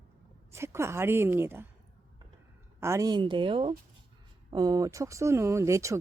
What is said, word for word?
색화 아리입니다. 아리인데요. 어, 촉수는 네 촉